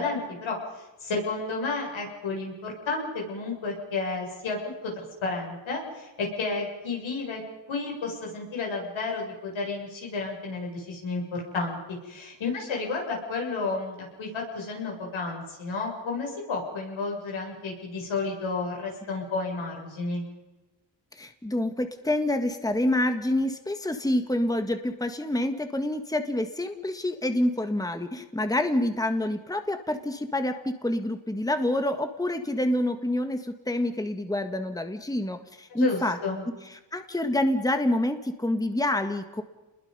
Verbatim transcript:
Trasparenti, però secondo me, ecco, l'importante comunque è che sia tutto trasparente e che chi vive qui possa sentire davvero di poter incidere anche nelle decisioni importanti. Invece riguardo a quello, mhmm, a cui hai fatto cenno poc'anzi, no, come si può coinvolgere anche chi di solito resta un po' ai margini? Dunque, chi tende a restare ai margini spesso si coinvolge più facilmente con iniziative semplici ed informali, magari invitandoli proprio a partecipare a piccoli gruppi di lavoro oppure chiedendo un'opinione su temi che li riguardano da vicino. Giusto. Infatti, anche organizzare momenti conviviali